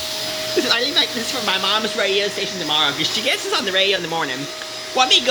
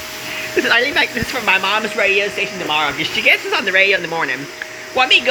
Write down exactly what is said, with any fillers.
Listen, I leave like this for my mom's radio station tomorrow because she gets us on the radio in the morning. Want me go